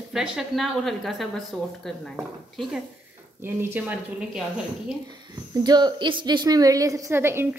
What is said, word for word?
Fresh रखना और हल्का सा बस सॉफ्ट करना है, ठीक है। ये नीचे हमारे चूल्हे की आग हल्की है। जो इस डिश में मेरे लिए सबसे ज़्यादा